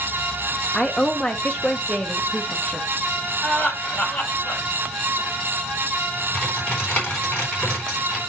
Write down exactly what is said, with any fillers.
I owe my Fishwife David a prefecture.